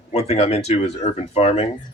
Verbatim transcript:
one thing I'm into is urban farming.